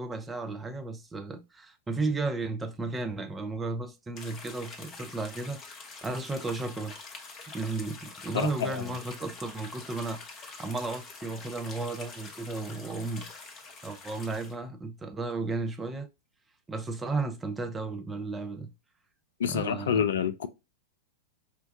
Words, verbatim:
ربع ساعة ولا حاجة بس. آه، مفيش جري، انت في مكانك بقى، مجرد بس تنزل كده وتطلع كده. عايز شوية رشاقة بس. من ظهري وجعني المرة اللي فاتت أصلا من كتر ما أنا عمال أوطي وآخدها من ورا ظهري كده وأقوم أو أقوم لعبها. انت ظهري وجعني شوية، بس الصراحة أنا استمتعت أوي باللعب ده. بصراحة آه. ال-